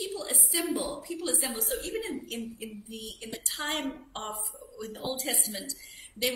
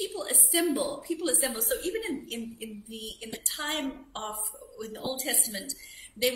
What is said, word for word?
people assemble, people assemble. So even in, in, in the in the time of in the Old Testament, they